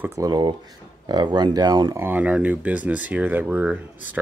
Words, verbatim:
quick little uh, rundown on our new business here that we're starting.